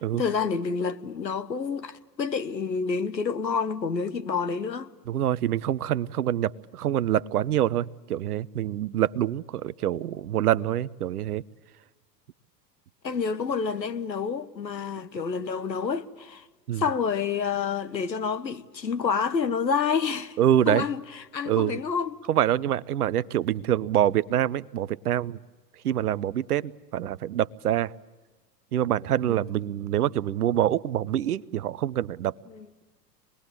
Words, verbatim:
Ừ. Thời gian để mình lật nó cũng quyết định đến cái độ ngon của miếng thịt bò đấy nữa. Đúng rồi, thì mình không cần không cần nhập không cần lật quá nhiều thôi, kiểu như thế, mình lật đúng cỡ- kiểu một lần thôi ấy, kiểu như thế. Em nhớ có một lần em nấu mà, kiểu, lần đầu nấu ấy, Ừ. xong rồi, ờ, để cho nó bị chín quá thế là nó dai, Ừ không đấy. ăn ăn không thấy Ừ, ngon. không phải đâu, nhưng mà anh bảo nhá, kiểu bình thường bò Việt Nam ấy, bò Việt Nam khi mà làm bò bít tết phải là phải đập ra, nhưng mà bản thân là mình nếu mà kiểu mình mua bò Úc bò Mỹ thì họ không cần phải đập,